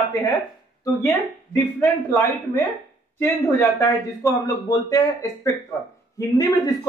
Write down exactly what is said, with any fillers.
आते हैं तो ये डिफरेंट लाइट में चेंज हो जाता है, जिसको हम लोग बोलते हैं स्पेक्ट्रम। हिंदी में जिसको